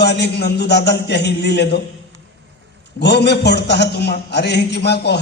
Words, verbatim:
वाले नंदू दादा क्या हिंदी ले दो घो में फोड़ता है तुम अरे की माँ को